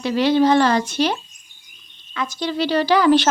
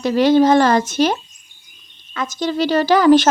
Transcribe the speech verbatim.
বেশ ভালো আছি। আজকের ভিডিওটা আমি